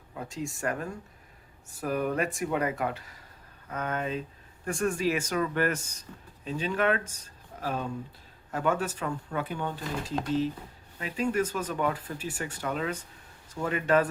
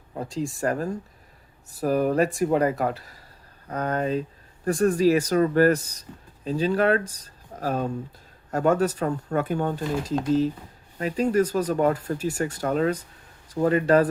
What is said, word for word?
or T seven. So let's see what I got. I this is the Acer Abyss engine guards. Um, I bought this from Rocky Mountain A T V. I think this was about fifty-six dollars. So what it does